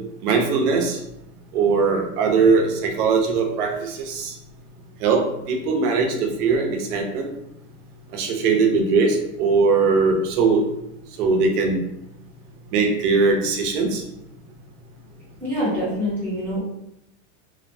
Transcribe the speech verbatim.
Mindfulness or other psychological practices help people manage the fear and excitement associated with risk, or so so they can make clearer decisions. Yeah, definitely. You know,